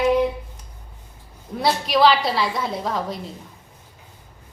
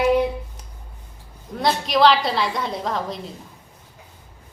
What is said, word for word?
नक्की वाट नाही झालंय भाऊ बहिणीनं.